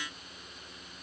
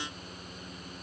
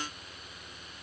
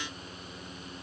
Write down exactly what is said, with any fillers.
(no speech)